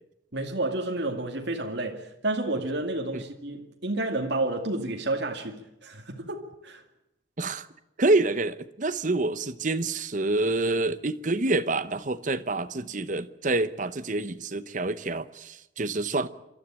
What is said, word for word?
没错，就是那种东西非常累，但是我觉得那个东对，西应该能把我的肚子给消下去。可以的，可以的。那时我是坚持一个月吧，然后再把自己的再把自己的饮食调一调，就是算。